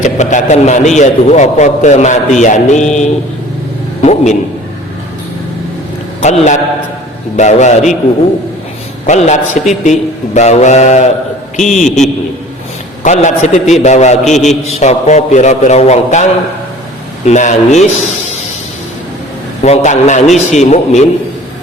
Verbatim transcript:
cepetaken maniyatuhu apa kematiani mukmin, qallat bawarikuhu, qallat setitik bawakihi, qallat setitik bawakihi sapa pira-pira wong kang nangis, wong kang nangisi mukmin